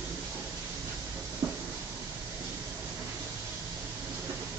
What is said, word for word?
(no speech)